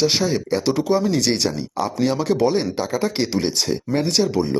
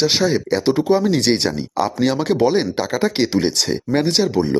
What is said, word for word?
Master সাহেব, এতটুকু আমি নিজেই জানি। আপনি আমাকে বলেন টাকাটা কে তুলেছে। ম্যানেজার বলল,